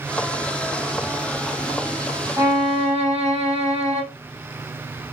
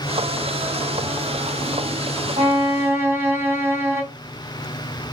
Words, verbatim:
(no speech)